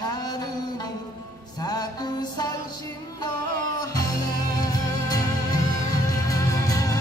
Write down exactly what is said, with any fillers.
하늘이 사구상신 너